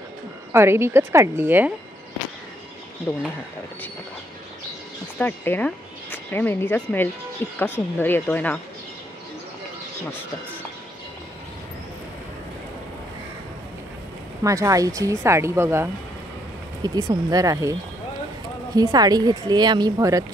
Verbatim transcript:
अरेबिकच काढली आहे दोन्ही हातावरची बघा, मस्त वाटते ना. आणि मेहंदीचा स्मेल इतका सुंदर येतो आहे ना, मस्तच. माझ्या आईची ही साडी बघा किती सुंदर आहे. ही साडी घेतली आहे आम्ही भरत